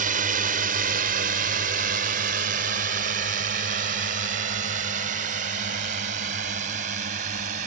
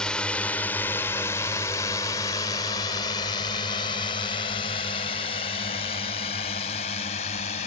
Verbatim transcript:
(no speech)